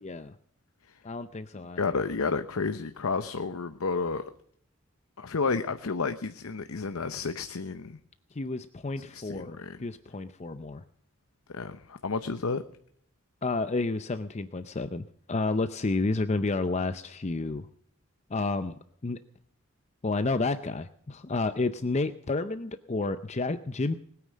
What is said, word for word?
Yeah, I don't think so Got either. a you got a crazy crossover, but uh, I feel like I feel like he's in the he's in that sixteen He was point sixteen four. He range. was point four more. Damn. How much is that? Uh, he was seventeen point seven. Uh, let's see. These are going to be our last few. Um, n- well, I know that guy. Uh, it's Nate Thurmond or Jack Jim.